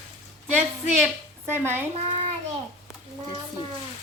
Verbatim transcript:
เจ็ดสิบใช่ไหมมาเด็กเจ็ดสิบ